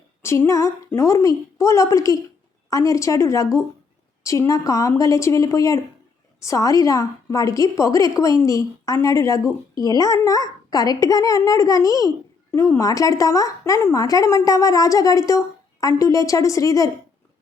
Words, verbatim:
చిన్న నోర్మి పో లోపలికి అని అరిచాడు రఘు. చిన్న కామ్గా లేచి వెళ్ళిపోయాడు. సారీరా, వాడికి పొగరు ఎక్కువైంది అన్నాడు రఘు. ఎలా అన్నా కరెక్ట్గానే అన్నాడు కానీ నువ్వు మాట్లాడతావా, నన్ను మాట్లాడమంటావా రాజాగాడితో అంటూ లేచాడు శ్రీధర్.